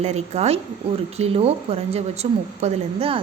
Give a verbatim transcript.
வெள்ளரிக்காய் ஒரு கிலோ குறைஞ்சபட்சம் முப்பதுலேருந்து